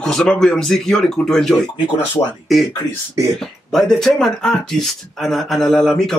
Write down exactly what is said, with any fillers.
Kwa sababu ya muziki hiyo ni kuto enjoy. Niko na swali. Eh, Chris. Eh. By the time an artist ana, analalamika